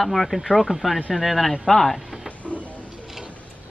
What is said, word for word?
A lot more control components in there than I thought.